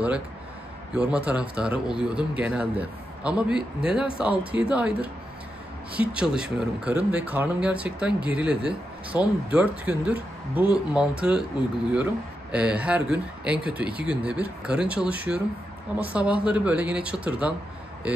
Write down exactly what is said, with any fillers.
olarak yorma taraftarı oluyordum genelde. Ama bir nedense altı yedi aydır hiç çalışmıyorum karın ve karnım gerçekten geriledi. Son dört gündür bu mantığı uyguluyorum. Ee, her gün en kötü iki günde bir karın çalışıyorum. Ama sabahları böyle yine çıtırdan